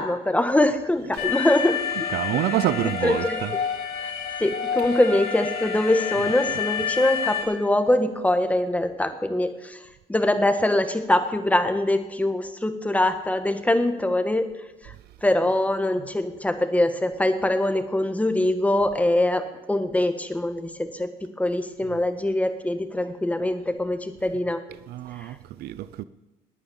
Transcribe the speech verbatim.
però con calma. Con calma, una cosa per volta. Sì, comunque mi hai chiesto dove sono, sono vicino al capoluogo di Coira in realtà, quindi dovrebbe essere la città più grande, più strutturata del cantone, però non c'è, cioè per dire, se fai il paragone con Zurigo è un decimo, nel senso è piccolissima, la giri a piedi tranquillamente come cittadina. Ah, ho capito, ho capito.